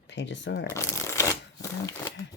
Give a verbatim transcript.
Page of Swords. Okay.